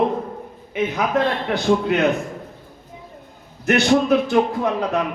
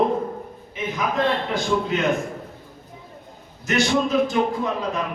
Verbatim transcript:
এই হাতের একটা শুকরিয়া আছে, যে সুন্দর চক্ষু আল্লাহ দান